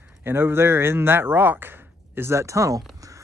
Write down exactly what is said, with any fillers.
And over there in that rock is that tunnel.